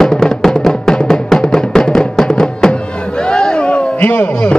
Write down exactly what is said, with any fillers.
Yo.